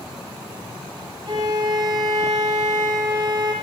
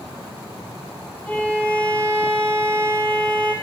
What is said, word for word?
(no speech)